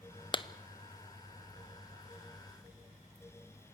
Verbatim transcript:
(no speech)